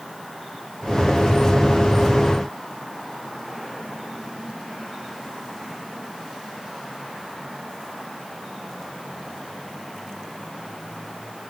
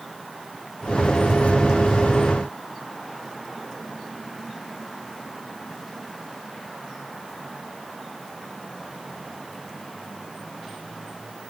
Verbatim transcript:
(no speech)